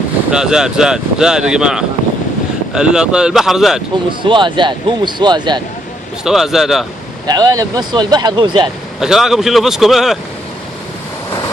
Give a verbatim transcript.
لا زاد زاد زاد يا جماعة، البحر زاد، هو مستواه زاد، هو مستواه زاد مستواه زاد اه يا عوالم، بمستوى البحر هو زاد. ايش رايكم؟ شيلوا فسكم ايه